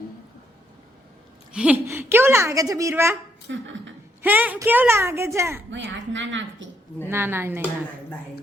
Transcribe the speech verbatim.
કેવું લાગે છે બીરવા? હે કેવું લાગે છે? ના ના નહીં